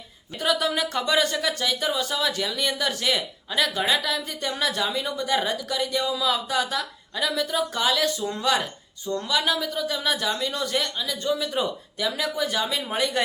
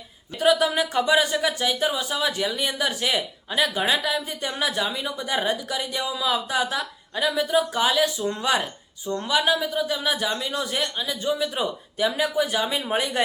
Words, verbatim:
મિત્રો તમને ખબર હશે કે ચૈતર વસાવા જેલની અંદર છે અને ઘણા ટાઈમથી તેમના જામીનો બધા રદ કરી દેવામાં આવતા હતા અને મિત્રો કાલે સોમવાર સોમવારના મિત્રો તેમના જામીનો છે અને જો મિત્રો તેમને કોઈ જામીન મળી ગયા